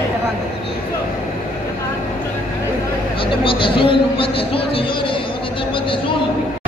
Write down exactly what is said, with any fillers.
¿Dónde Puente Azul? Puente Azul, señores. ¿Dónde está el Puente Azul?